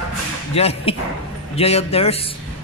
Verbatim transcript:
Giant, giant nurse.